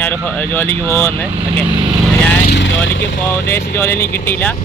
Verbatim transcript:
ഞാൻ ജോലിക്ക് പോകുന്നത്. ഓക്കെ, ഞാൻ ജോലിക്ക് ഉദ്ദേശിച്ച ജോലിയൊന്നും കിട്ടിയില്ല.